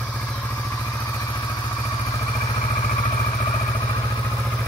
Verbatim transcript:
(no speech)